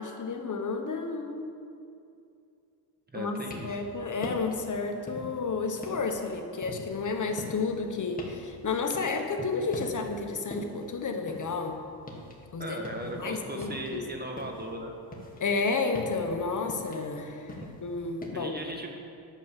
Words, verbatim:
Acho que demanda uma certa, é, um certo esforço ali, porque acho que não é mais tudo que... Na nossa época, tudo a gente achava interessante, pô, tudo era legal. Os É, era como mais se fosse simples. inovador, né? É, então, nossa. Hum, Hoje em dia a bom. gente